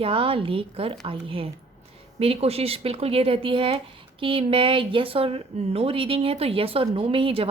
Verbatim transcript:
क्या लेकर आई है। मेरी कोशिश बिल्कुल ये रहती है कि मैं येस और नो रीडिंग है तो येस और नो में ही जवाब